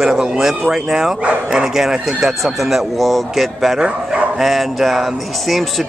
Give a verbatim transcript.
bit of a limp right now, and again I think that's something that will get better, and um, he seems to